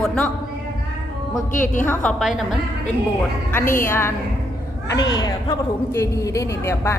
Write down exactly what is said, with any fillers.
โบสถ์เนาะเมื่อกี้ที่เขาเข้าไปน่ะมันเป็นโบสถ์อันนี้อันอันนี้พระปฐมเจดีย์ได้ในแบบบ้าน